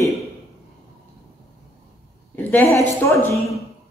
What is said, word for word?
Ele derrete todinho.